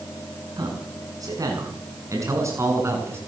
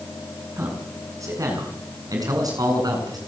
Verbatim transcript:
Huh. Sit down and tell us all about it.